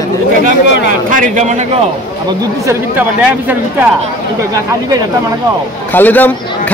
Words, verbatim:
Kenapa tarik zaman aku? Apa duduk servis apa dia bisa servis? Juga kali ke jatah mana kau? Kali dam